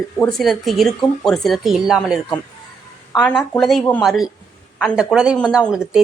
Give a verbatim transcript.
ஒரு சிலருக்கு இருக்கும், ஒரு சிலருக்கு இல்லாமல் இருக்கும். ஆனால் குலதெய்வம் அருள், அந்த குலதெய்வம் வந்து அவங்களுக்கு தெரியும்.